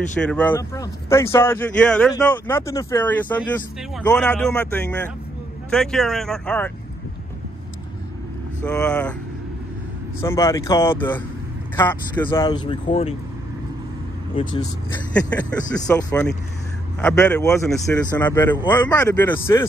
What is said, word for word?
Appreciate it, brother. No problem. Thanks, Sergeant. Yeah, there's no nothing nefarious. I'm just going out doing my thing, man. Absolutely. Take care, man. All right. So uh, somebody called the cops because I was recording, which is it's just so funny. I bet it wasn't a citizen. I bet it well, it might have been a citizen.